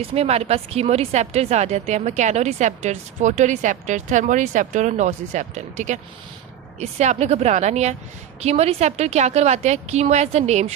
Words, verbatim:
इसमें हमारे पास chemo receptors आ जाते हैं, mechano receptors, photo receptors, thermo receptor और नोज रिसेप्टर। ठीक है, इससे आपने घबराना नहीं है। कीमो रिसेप्टर क्या करवाते हैं? Chemo as the name